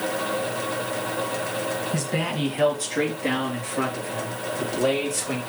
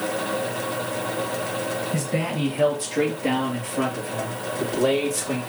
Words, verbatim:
His bat he held straight down in front of him, the blade swinging